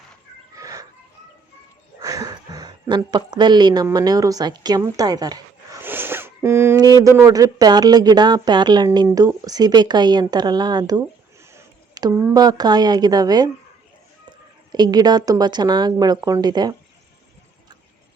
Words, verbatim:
ನನ್ನ ಪಕ್ಕದಲ್ಲಿ ನಮ್ಮ ಮನೆಯವರು ಸಹ ಕೆಮ್ತಾ ಇದ್ದಾರೆ. ಇದು ನೋಡ್ರಿ ಪ್ಯಾರ್ಲ ಗಿಡ, ಪ್ಯಾರ್ಲ ಹಣ್ಣಿಂದು ಸೀಬೆಕಾಯಿ ಅಂತಾರಲ್ಲ ಅದು. ತುಂಬ ಕಾಯಿ ಆಗಿದ್ದಾವೆ. ಈ ಗಿಡ ತುಂಬ ಚೆನ್ನಾಗಿ ಬೆಳ್ಕೊಂಡಿದೆ.